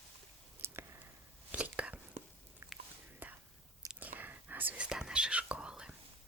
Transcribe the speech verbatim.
Лика. Да. Звезда нашей школы.